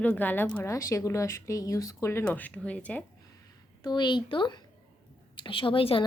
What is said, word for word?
যেগুলো গালা ভরা সেগুলো আসলে ইউজ করলে নষ্ট হয়ে যায়। তো এই তো সবাই জানা